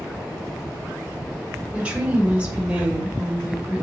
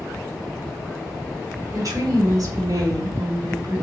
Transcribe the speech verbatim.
The training must be made on the